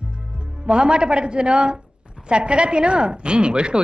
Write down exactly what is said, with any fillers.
మొహమాట పడక జునో, చక్కగా తిను. వైష్ణవ్